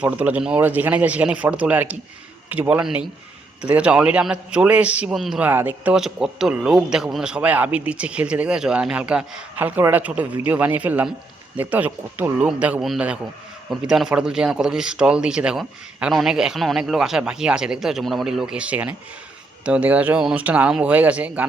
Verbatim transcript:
Photo তোলার জন্য, ওরা যেখানে যায় সেখানেই ফটো তোলে আর কি, কিছু বলার নেই। তো দেখতে পাচ্ছ অলরেডি আমরা চলে এসেছি বন্ধুরা, দেখতে পাচ্ছ কত লোক, দেখো বন্ধুরা সবাই আবির দিচ্ছে, খেলছে, দেখতে পাচ্ছ। আর আমি হালকা হালকা করে একটা ছোটো ভিডিও বানিয়ে ফেললাম, দেখতে পাচ্ছ কত লোক, দেখো বন্ধুরা, দেখো ওর পিতা মানে ফটো তুলছে, কত কিছু স্টল দিয়েছে, দেখো এখন অনেক এখনও অনেক লোক আসার বাকি আছে, দেখতে পাচ্ছ মোটামুটি লোক এসছে এখানে। তো দেখতে পাচ্ছ অনুষ্ঠান আরম্ভ হয়ে গেছে, গান